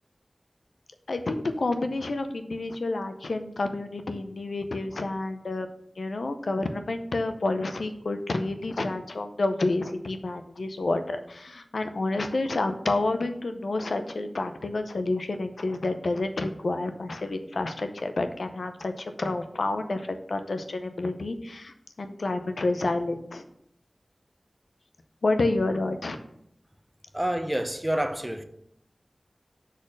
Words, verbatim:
I think the combination of individual action, community initiatives, and uh, you know government uh, policy could really transform the way city manages water. And honestly, it's empowering to know such a practical solution exists that doesn't require massive infrastructure but can have such a profound effect on sustainability and climate resilience. What are your thoughts? Uh, yes, you're absolutely